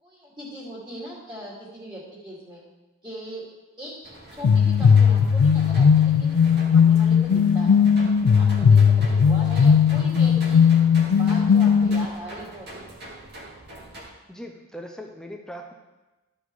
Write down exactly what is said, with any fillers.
कोई ऐसी चीज़ होती है ना अ, किसी भी व्यक्ति के इसमें कि एक छोटी सी कमी हमको नहीं नज़र आती लेकिन सामने वाले को दिखता है। आपके साथ ऐसा कभी हुआ है या कोई भी ऐसी बात जो आपको याद आ रही हो अभी? जी, दरअसल मेरी प्राथ